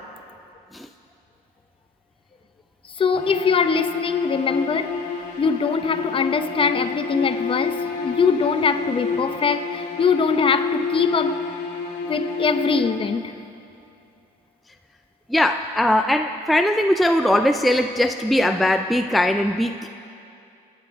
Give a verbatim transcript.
So, if you are listening, remember you don't have to understand everything at once. You don't have to be perfect. You don't have to keep up with every event. Yeah, uh, and final thing which I would always say, like, just be aware, be kind, and be